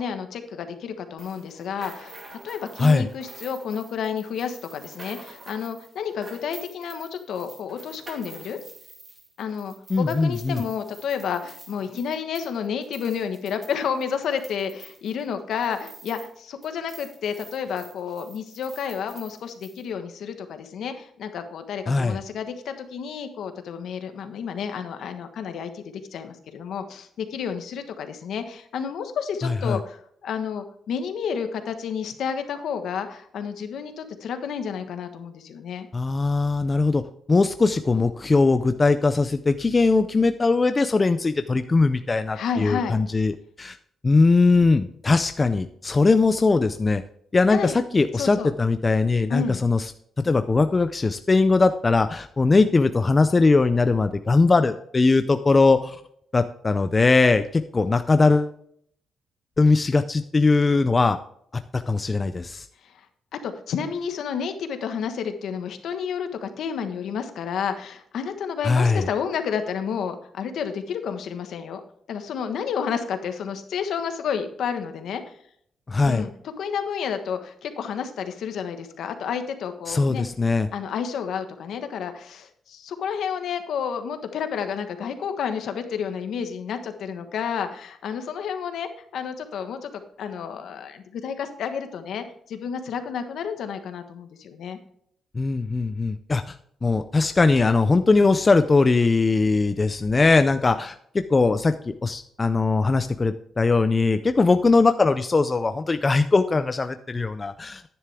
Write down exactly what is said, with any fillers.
ね、あのチェックができるかと思うんですが、例えば筋はい。肉質をこのくらいに増やすとかですね、あの何か具体的なもうちょっとこう落とし込んでみる。あの語うんうんう学にしてん。も例えばもういきなりねそのネイティブのようにペラペラを目指されているのか、いやそこじゃなくって例えばこう日常会話もう少しできるようにするとかですね、なんかこう誰かはい。友達ができた時にこう例えばメール、まあ、今ねあのあのかなり アイティー でできちゃいますけれども、できるようにするとかですね、あのもう少しちょっとはいはい。あの目に見える形にしてあげた方があの自分にとって辛くないんじゃないかなと思うんですよね。ああ、なるほど。もう少しこう目標を具体化させて、期限を決めた上でそれについて取り組むみたいなっていうはいはい。感じ。うーん、確かに。それもそうですね。いや、なんかはい、さっきおっそうそう。しゃってたみたいに、なんかうん。その、す例えば語学学習、スペイン語だったら、もうネイティブと話せるようになるまで頑張るっていうところだったので、結構中だるみしがちっていうのはあったかもしれないです。あと、ちなみにそのネイティブと話せるっていうのも人によるとかテーマによりますから、あなたの場合もしかしたらはい。音楽だったらもうある程度できるかもしれませんよ。だからその何を話すかっていうそのシチュエーションがすごいいっぱいあるのでね。うん、はい。得意な分野だと結構話せたりするじゃないですか。あと相手とこそうでうね、すね。あの相性が合うとかね。だからそこら辺をね、こうもっとペラペラがなんか外交官に喋ってるようなイメージになっちゃってるのか、あのその辺もね、あのちょっともうちょっとあの具体化してあげるとね、自分が辛くなくなるんじゃないかなと思うんですよね。うんうんうん。いや、もう確かにあの、ほんとにおっしゃる通りですね。なんか、結構さっきおしあの、話してくれたように、結構僕の中の理想像はほんとに外交官が喋ってるような